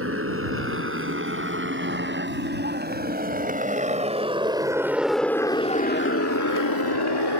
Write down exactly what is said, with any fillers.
(no speech)